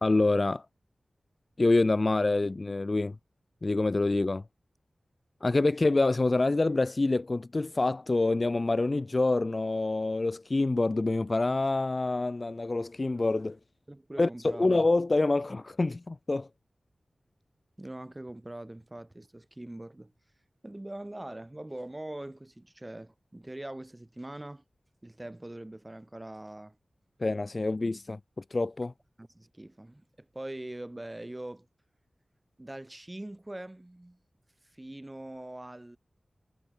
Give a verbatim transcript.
Allora, io voglio andare a mare, eh, lui, vedi come te lo dico. Anche perché abbiamo- siamo tornati dal Brasile e con tutto il fatto andiamo a mare ogni giorno, lo skimboard, dobbiamo imparare ad andare con lo skimboard. L'ho pure Penso una comprato. volta io manco l'ho comprato. Io l'ho anche comprato, infatti, sto skimboard. E dobbiamo andare. Vabbè, mo in questi, cioè, in teoria questa settimana il tempo dovrebbe fare ancora Pena, sì, ho visto, purtroppo. abbastanza schifo. E poi, vabbè, io dal cinque fino al